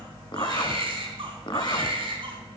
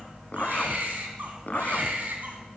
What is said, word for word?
(no speech)